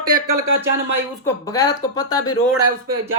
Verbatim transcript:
अक्कल का चन माई, उसको बगैरत को पता भी रोड है उस पे